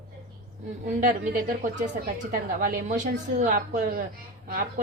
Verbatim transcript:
ఉండరు మీ దగ్గరకు వచ్చేస్తారు ఖచ్చితంగా. వాళ్ళ ఎమోషన్స్ ఆపుకో ఆపుకో